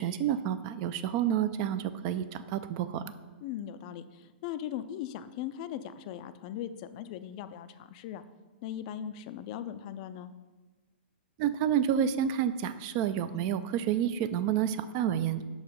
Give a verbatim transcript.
全新的方法，有时候呢，这样就可以找到突破口了。嗯，有道理。那这种异想天开的假设呀，团队怎么决定要不要尝试啊？那一般用什么标准判断呢？那他们就会先看假设有没有科学依据，能不能小范围验证。